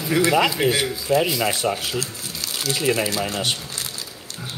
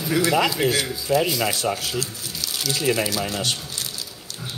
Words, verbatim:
That is very nice actually. Easily an A minus.